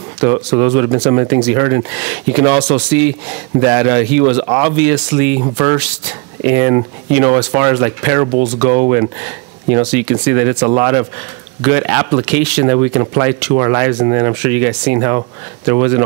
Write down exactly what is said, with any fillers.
So, so those would have been some of the things he heard. And you can also see that uh, he was obviously versed in, you know, as far as like parables go. And, you know, so you can see that it's a lot of good application that we can apply to our lives. And then I'm sure you guys seen how there wasn't